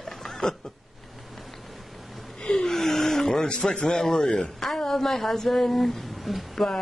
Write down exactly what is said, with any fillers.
Weren't expecting that, were you? I love my husband, but